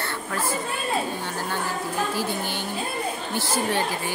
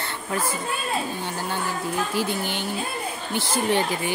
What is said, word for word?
First, nang nang di di dingin mixi lo ya